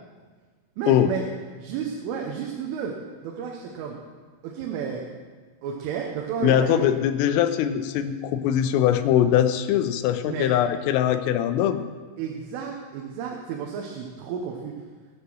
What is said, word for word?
Mais, oh. mais juste, ouais, juste nous deux. Donc là, j'étais comme, ok, mais, ok. Donc là, mais attends, d- d- déjà, c'est une, c'est une proposition vachement audacieuse, sachant mais, qu'elle a, qu'elle a, qu'elle a un homme. Exact, exact. C'est pour ça que je suis trop confus.